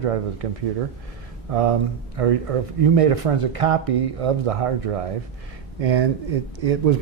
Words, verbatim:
drive of the computer, um, or, or you made a forensic copy of the hard drive, and it, it was